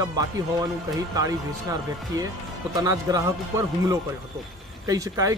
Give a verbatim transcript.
બાકી હોવાનું કહી તાળી વેચનાર વ્યક્તિએ પોતાના જ ગ્રાહક ઉપર હુમલો કર્યો હતો। કહી શકાય